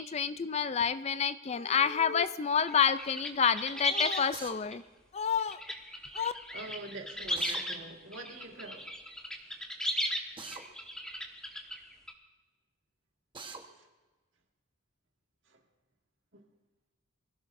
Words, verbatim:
Into my life when I can. I have a small balcony garden that I fuss over. Oh, that's wonderful. What do you grow?